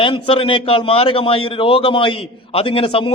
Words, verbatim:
ക്യാൻസറിനേക്കാൾ മാരകമായ ഒരു രോഗമായി അതിങ്ങനെ സമൂഹ